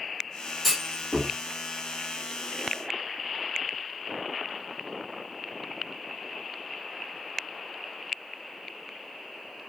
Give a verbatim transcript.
(no speech)